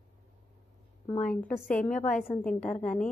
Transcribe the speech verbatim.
మా ఇంట్లో సేమియా పాయసం తింటారు కానీ